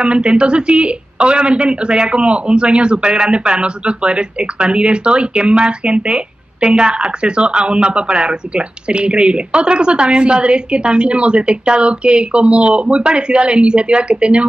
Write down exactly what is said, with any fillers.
Entonces sí, obviamente sería como un sueño súper grande para nosotros poder expandir esto y que más gente tenga acceso a un mapa para reciclar. Sería increíble. Otra cosa también, sí, padre, es que también sí. hemos detectado que, como muy parecido a la iniciativa que tenemos